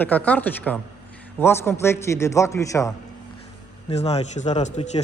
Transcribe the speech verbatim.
Така карточка. У вас в комплекті йде два ключа. Не знаю, чи зараз тут є